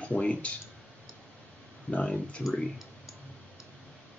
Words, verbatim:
point nine three.